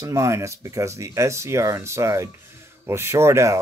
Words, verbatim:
and minus because the S C R inside will short out.